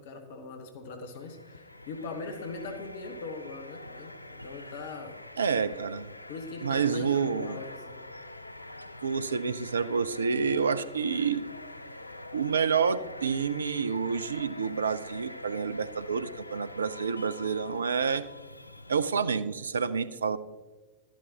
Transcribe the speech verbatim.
O cara falou lá das contratações. E o Palmeiras também tá com dinheiro bom agora, né? Então ele tá. É, cara. Por isso que ele Mas tá vou, vou ser bem sincero pra você, eu acho que o melhor time hoje do Brasil para ganhar Libertadores, Campeonato Brasileiro, Brasileirão, é, é o Flamengo, sinceramente falo.